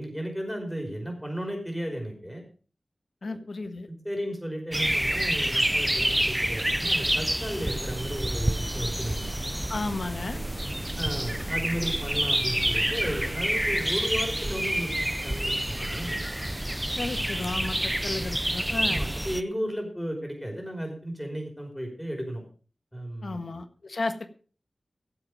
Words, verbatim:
எனக்கு வந்து அந்த என்ன பண்ணணும்னே தெரியாது எனக்கு. ஆ புரியுது. சரின்னு சொல்லிட்டு என்ன பண்ணேன், எங்க அப்பாவுக்கு என்ன பிடிக்குது அப்படின்னா, அந்த தட்கால்ல இருக்கிற மாரி ஒரு விஷயம் இருக்குதுங்க. ஆமாங்க. ஆ அது மாரி பண்ணலாம் அப்படின்னு சொல்லிட்டு, அதாவது ஒரு வாரத்துல வந்து உங்களுக்கு கிடைச்சிருச்சுங்க. கிடைச்சிரும். ஆமா தட்கல்ல கிடைச்சிரும். ஆ. ஆமா. அப்ப எங்க ஊர்ல இப்ப கிடைக்காது. நாங்க அதுக்குன்னு சென்னைக்கு தான் போயிட்டு எடுக்கணும். அம். ஆமா. சாஸ்திரி